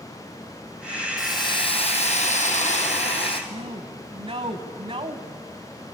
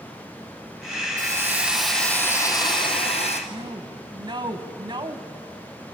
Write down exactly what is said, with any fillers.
No, no, no.